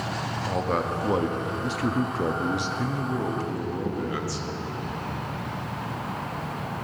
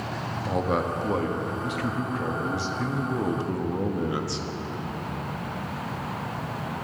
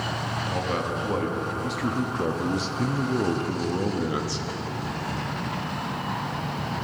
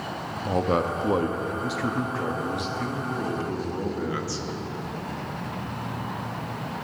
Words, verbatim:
All that like Mister Hoopdriver was in the world of romance.